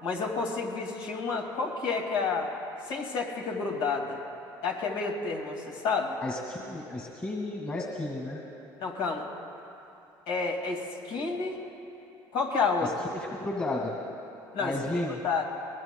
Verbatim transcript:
Mas eu consigo vestir uma, qual que é que é a, sem ser a que fica grudada? É a que é meio termo, você sabe? A skinny, a skinny, não é skinny, né? Não, calma. É, é skinny, qual que é a outra? A skinny fica grudada. Não, a skinny grudada.